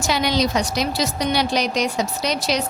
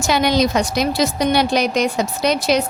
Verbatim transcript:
ఛానల్ని first time చూస్తున్నట్లయితే subscribe చేసుకోండి.